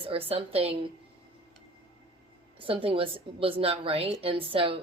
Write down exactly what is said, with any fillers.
or something something was was not right, and so